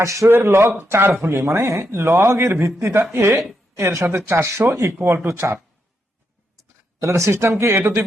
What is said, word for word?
চারশো এর লগ চার হলে মানে লগ এর ভিত্তিটা এ এর সাথে চারশো ইকুয়াল টু চার, তাহলে সিস্টেম কি এ টু দি